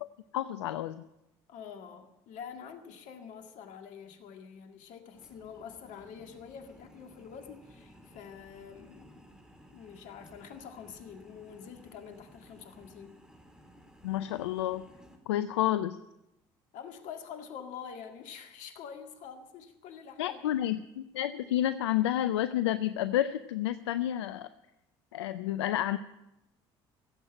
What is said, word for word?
بتحافظ على وزنك. اه لا، انا عندي الشاي مؤثر عليا شويه، يعني الشاي تحس ان هو مؤثر عليا شويه في الاكل وفي الوزن. ف مش عارفه، انا خمسة وخمسين ونزلت كمان تحت ال خمسة وخمسين. ما شاء الله، كويس خالص. اه مش كويس خالص والله، يعني مش مش كويس خالص، مش في كل لا، الاحوال. هناك في ناس في ناس عندها الوزن ده بيبقى بيرفكت، وناس تانية آه، بيبقى لا عندها.